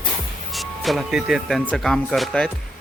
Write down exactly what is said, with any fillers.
चला ते ते त्यांचं काम करतायत.